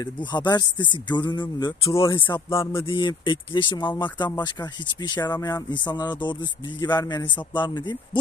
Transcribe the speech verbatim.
Bu haber sitesi görünümlü, troll hesaplar mı diyeyim, etkileşim almaktan başka hiçbir işe yaramayan, insanlara doğru düz bilgi vermeyen hesaplar mı diyeyim. Bu